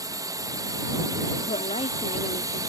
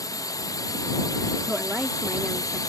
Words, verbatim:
What life my life.